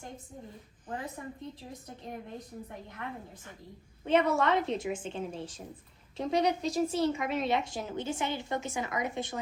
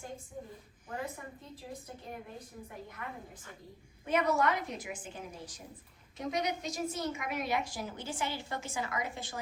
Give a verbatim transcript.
Safe city. What are some futuristic innovations that you have in your city? We have a lot of futuristic innovations. To improve efficiency and carbon reduction, we decided to focus on artificial